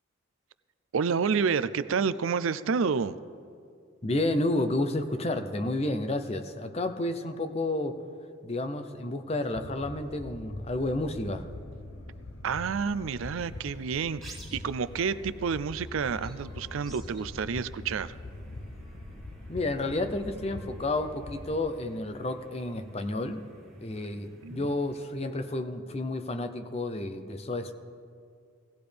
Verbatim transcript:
Hola Oliver, ¿qué tal? ¿Cómo has estado? Bien, Hugo, qué gusto escucharte. Muy bien, gracias. Acá pues un poco, digamos, en busca de relajar la mente con algo de música. Ah, mira, qué bien. ¿Y como qué tipo de música andas buscando o te gustaría escuchar? Mira, en realidad ahorita estoy enfocado un poquito en el rock en español. Eh, yo siempre fui, fui muy fanático de, de Soda